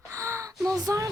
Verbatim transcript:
Nazar